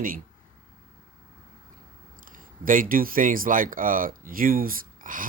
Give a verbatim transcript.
They do things like uh, use